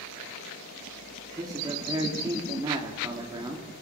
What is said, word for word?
This is a very deep and not a solid ground.